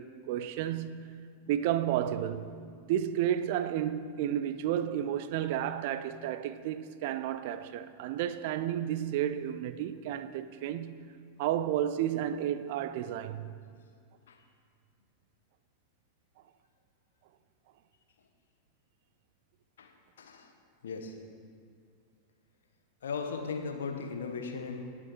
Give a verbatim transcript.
questions become possible. This creates an in- individual emotional gap that statistics cannot capture. Understanding this shared humanity can then change how policies and aid are designed. Yes. I also think about the innovation in